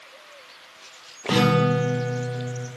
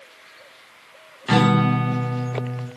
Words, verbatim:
(no speech)